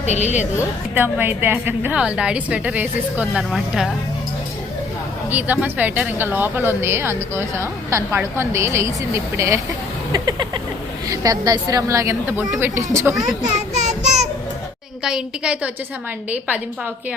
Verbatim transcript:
తెలియలేదు. గీతమ్మ అయితే ఏకంగా వాళ్ళ డాడీ స్వెటర్ వేసేసుకుంది అనమాట. గీతమ్మ స్వెటర్ ఇంకా లోపల ఉంది, అందుకోసం తను పడుకుంది. లేచింది ఇప్పుడే. పెద్ద అశ్రంలాగా ఎంత బొట్టు పెట్టింది చూడండి. ఇంకా ఇంటికి అయితే వచ్చేసామండి. పదింపావుకి